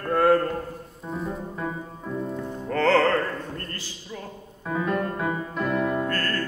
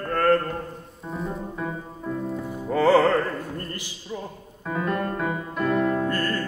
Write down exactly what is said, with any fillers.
vero, poi ministro